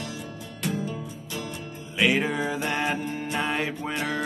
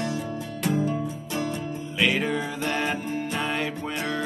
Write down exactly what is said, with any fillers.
Later that night when her